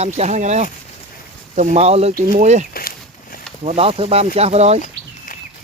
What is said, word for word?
Bám chá này không? Tầm màu lực thì muối. Và đó thử bám chá vào rồi.